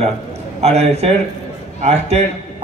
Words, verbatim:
Agradecer a Esther